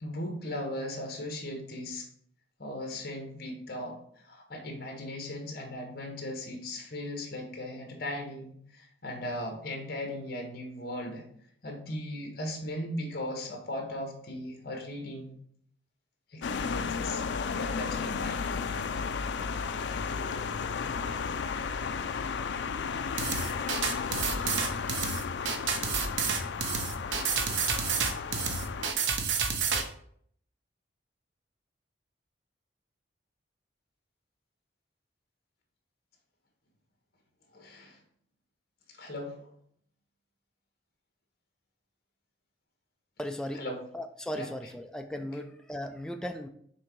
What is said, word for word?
Book lovers associate this uh, scent with uh, uh, imaginations and adventures. It feels like uh, entertaining and uh, entering a new world. Uh, the uh, smell because a part of the uh, reading experiences. Yeah, that's it. Thank you. Hello. Sorry, sorry, Hello. uh, sorry, Yeah. sorry, sorry. I can mute, uh, mute and